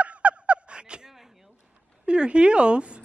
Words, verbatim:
Your heels?